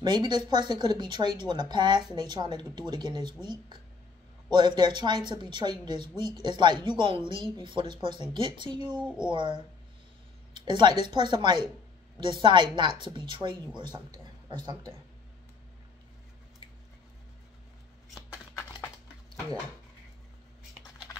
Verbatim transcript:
Maybe this person could have betrayed you in the past and they trying to do it again this week. Or if they're trying to betray you this week, it's like you going to leave before this person get to you. Or it's like this person might decide not to betray you or something. Or something. Yeah.